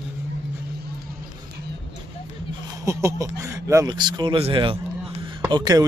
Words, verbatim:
That looks cool as hell. Okay.